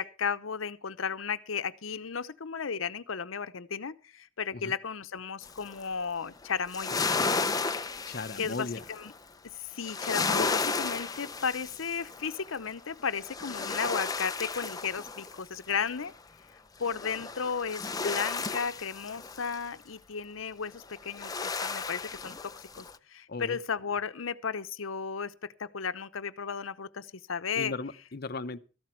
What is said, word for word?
acabo de encontrar una que aquí, no sé cómo le dirán en Colombia o Argentina, pero aquí Ujú. la conocemos como charamoya. Que es Charamoya. básicam sí, charamoya, básicamente parece físicamente parece como un aguacate con ligeros picos, es grande, por dentro es blanca, cremosa y tiene huesos pequeños que hasta me parece que son tóxicos, pero el Oh. sabor me pareció espectacular, nunca había probado una fruta así, Y sabe norma y normalmen